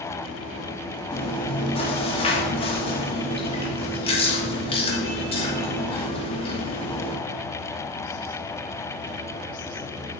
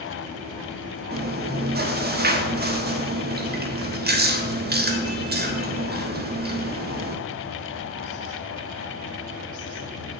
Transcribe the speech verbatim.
(no speech)